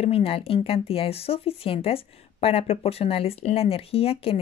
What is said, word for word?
terminal en cantidades suficientes para proporcionarles la energía que